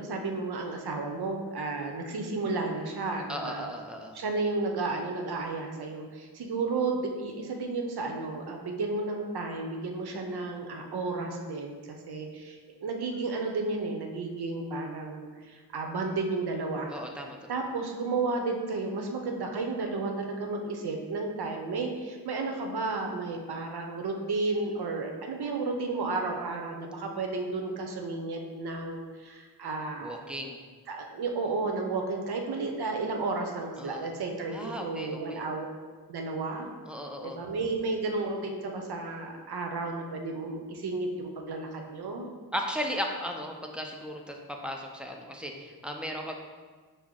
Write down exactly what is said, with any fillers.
Sabi mo nga ang asawa mo, ah, nagsisimula na siya, Oo, ah, oo, oo. siya na yung nag-aano, nag-aaya sa'yo. Siguro di i isa din yun sa ano, ah, bigyan mo ng time, bigyan mo siya ng, ah, oras din kasi nagiging ano din yun, eh, nagiging parang, ah, bond din yung dalawa. Oo, tama, totoo. Tapos gumawa din kayo mas maganda kayong dalawa talaga mag-isip ng time. May may ano ka ba, may parang routine or ano ba yung routine mo araw-araw na baka puwedeng dun ka sumingit ng, ah, Walking. ka yung oo, ng walking kahit maliit, ah, ilang oras lang sila, Oo. let's say thirty Ah, okey, to one okey. hour, dalawa, Oo, 'di oo. ba? May may gano'ng routine ka ba sa araw na puwede mong isingit yung paglalakad niyo? Actually, ak ano, pagka siguro ta papasok sa ano kasi, ah, meron kam